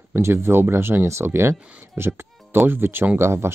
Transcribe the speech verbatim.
będzie wyobrażenie sobie, że ktoś wyciąga wasze